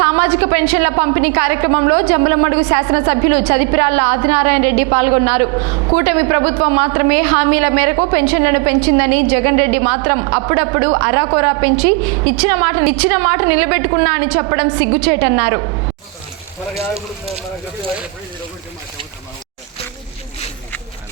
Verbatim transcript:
సామాజిక పెన్షన్ల పంపిణీ కార్యక్రమంలో జమ్మలమడుగు శాసనసభ్యులు చదిపిరాళ్ల ఆదినారాయణ రెడ్డి పాల్గొన్నారు. కూటమి ప్రభుత్వం మాత్రమే హామీల మేరకు పెన్షన్లను పెంచిందని, జగన్ రెడ్డి మాత్రం అప్పుడప్పుడు అరాకొరా పెంచి ఇచ్చిన మాట ఇచ్చిన మాట నిలబెట్టుకున్నా అని చెప్పడం సిగ్గుచేటన్నారు.